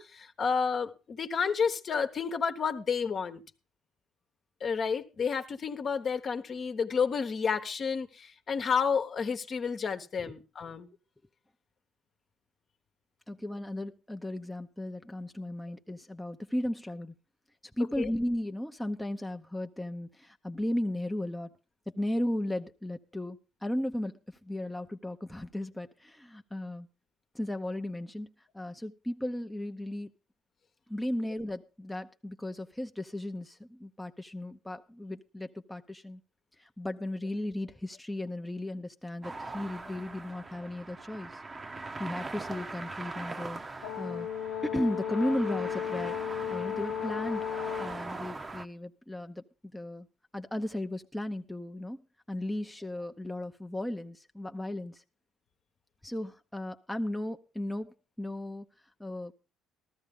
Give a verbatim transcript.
uh, they can't just uh, think about what they want, uh, right? They have to think about their country, the global reaction, and how history will judge them. Um, Okay, one other other example that comes to my mind is about the freedom struggle. So people okay. really, you know, sometimes I've heard them uh, blaming Nehru a lot. That Nehru led led to. I don't know if I'm al- if we are allowed to talk about this, but uh, since I've already mentioned, uh, so people really, really blame Nehru that that because of his decisions, partition pa- which led to partition. But when we really read history and then really understand that he really did not have any other choice, he had to save country from the uh, the communal riots that were uh, you know, they were planned, and they, they were, uh, the the oth- other side was planning to, you know, unleash uh, a lot of violence vi- violence. So uh, I'm no in no no uh,